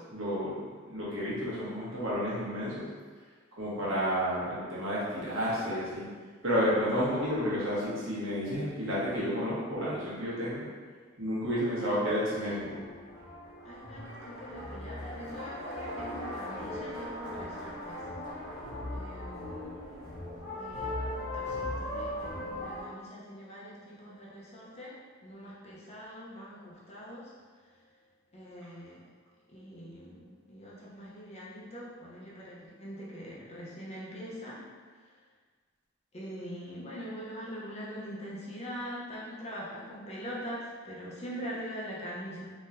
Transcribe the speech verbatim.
lo, lo que he visto que son estos balones inmensos, como para el tema de estirarse y así. Pero de pronto es un poquito porque, o sea, si, si me dices el Pilates que yo conozco, la noción que yo tengo, nunca hubiese pensado que era exigente. Ponele para la gente que recién empieza. Y bueno, vos le vas regulando la intensidad. También trabajas con pelotas, pero siempre arriba de la canilla.